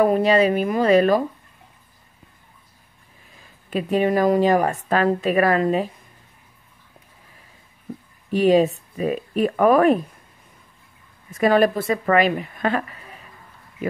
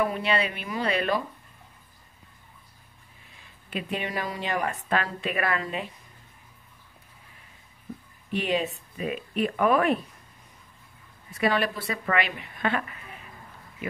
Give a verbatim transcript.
uña de mi modelo, que tiene una uña bastante grande. Y este, y hoy, es que no le puse primer. Yo